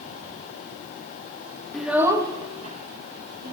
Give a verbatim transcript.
Hello?